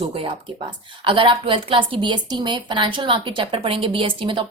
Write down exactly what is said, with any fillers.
हो गए आपके पास। अगर आप ट्वेल्थ क्लास की बीएसटी में फाइनेंशियल मार्केट चैप्टर पढ़ेंगे बीएसटी में तो